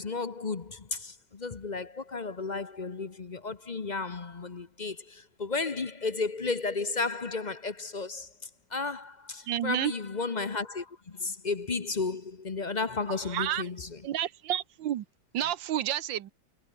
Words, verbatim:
It's not good. I'll just be like, what kind of a life you're living? You're ordering yam on a date. But when the, it's a place that they serve good yam and egg sauce, ah, probably you've won my heart a bit, a bit. So then the other factors will look into. And that's not food. Not food, just a